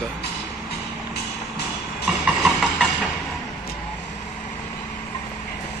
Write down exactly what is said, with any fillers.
(no speech)